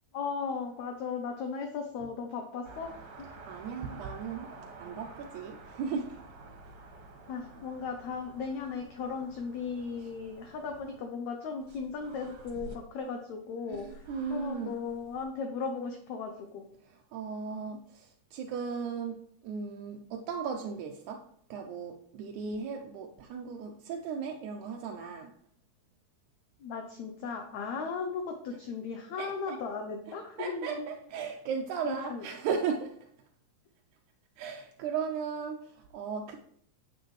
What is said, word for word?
어, 맞아. 나 전화했었어. 너 바빴어? 아니야, 나는 안 바쁘지. 아, 뭔가 다음, 내년에 결혼 준비하다 보니까 뭔가 좀 긴장되고 막 그래가지고, 한번 음, 너한테 물어보고 싶어가지고. 어, 지금, 음, 어떤 거 준비했어? 그니까 뭐, 미리 해, 뭐, 한국은 스드메? 이런 거 하잖아. 나 진짜 아무것도 준비 하나도 안 했다? 괜찮아. 음, 그러면, 어, 그,